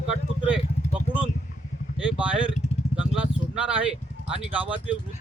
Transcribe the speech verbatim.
कटकुत्रे पकडून हे बाहेर जंगलात सोडणार आहे आणि गावातील